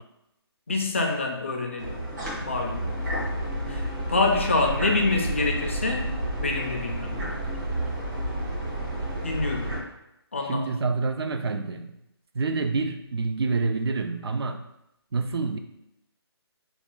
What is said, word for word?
Biz senden öğrenelim malum. Padişahın ne bilmesi gerekirse benim de bilmem. Dinliyorum. Anlat. Şimdi Sadrazam Efendi, size de bir bilgi verebilirim ama nasıl bir